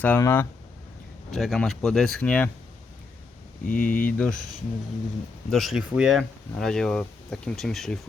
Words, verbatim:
salna. Czekam aż podeschnie i dosz, doszlifuję. Na razie o takim czymś szlifuję.